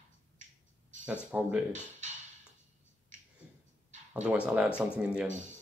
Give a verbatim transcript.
That's probably it. Otherwise I'll add something in the end.